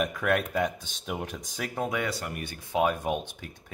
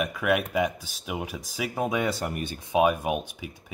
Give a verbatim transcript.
create that distorted signal there. So I'm using five volts peak to peak.